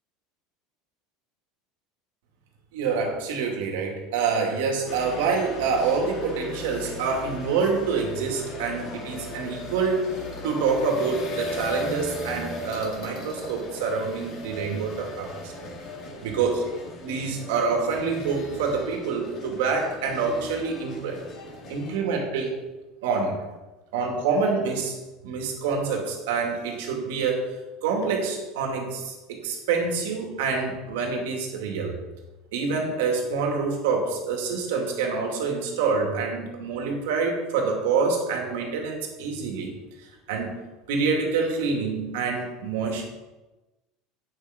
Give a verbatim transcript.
You're absolutely right. Uh, yes, uh, while uh, all the potentials are involved to exist, and it is unequal to talk about the challenges and uh, microscope surrounding the rainwater harvesting, because these are often hope for the people to back and actually implement implementing on on common mis- misconcepts, and it should be a complex on ex- expensive and when it is real. Even a small rooftops uh, systems can also installed and modified for the cost and maintenance easily, and periodical cleaning and moist